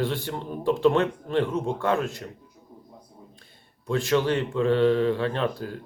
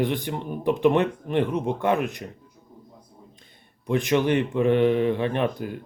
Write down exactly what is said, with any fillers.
Зовсім, тобто ми, ми, грубо кажучи, почали переганяти